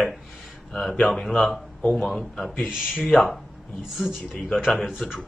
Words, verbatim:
呃，表明了欧盟呃必须要以自己的一个战略自主